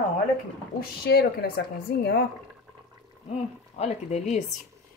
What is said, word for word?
Olha que, o cheiro aqui nessa cozinha, ó. Hum, olha que delícia.